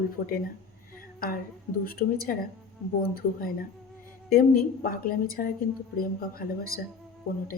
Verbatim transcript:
ফুল ফোটে না, আর দুষ্টুমি ছাড়া বন্ধু হয় না, তেমনি পাগলামি ছাড়া কিন্তু প্রেম বা ভালোবাসা কোনোটাই